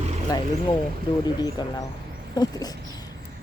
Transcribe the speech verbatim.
ไหลหรืองูดูดีๆก่อนเรา